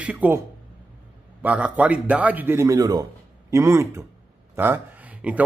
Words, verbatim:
ficou. A qualidade dele melhorou. E muito, tá? Então,